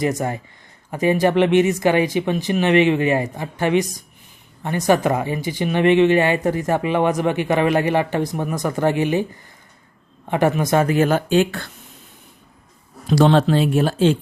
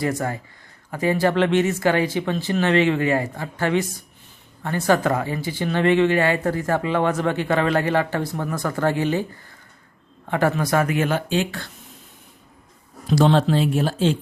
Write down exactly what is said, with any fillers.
गरजेचं आहे. आता यांची आपल्याला बेरीज करायची, पण चिन्ह वेगवेगळी आहेत. अठ्ठावीस आणि सतरा यांची चिन्ह वेगवेगळी आहेत, तर इथे आपल्याला वजाबाकी करावी लागेल. अठ्ठावीसमधनं सतरा गेले, आठातनं सात गेला एक, दोनातनं एक गेला एक.